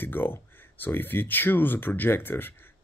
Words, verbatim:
to go. So if you choose a projector